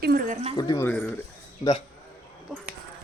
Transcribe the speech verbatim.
குட்டி முருகர் குட்டி முருகர் இந்தா